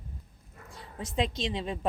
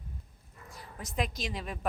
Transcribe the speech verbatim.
Ось такі невибагливі